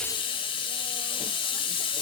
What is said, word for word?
(no speech)